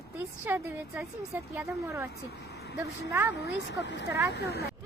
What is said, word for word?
В тисяча дев'ятсот сімдесят п'ятому році. Довжина близько півтора кілометра.